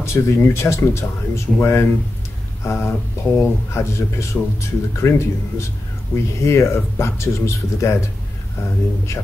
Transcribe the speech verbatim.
To the New Testament times, when uh, Paul had his epistle to the Corinthians, we hear of baptisms for the dead, and in chapter